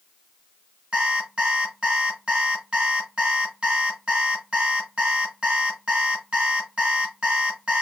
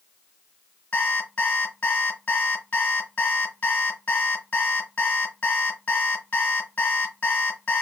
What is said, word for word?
(no speech)